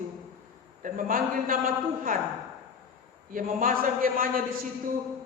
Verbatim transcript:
dan memanggil nama Tuhan. Ia memasang kemahnya di situ